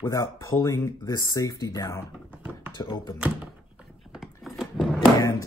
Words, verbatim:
without pulling this safety down to open them. And